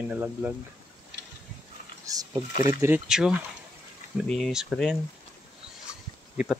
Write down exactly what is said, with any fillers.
nalaglag. Pag dire-diretso malinis pa rin, lipat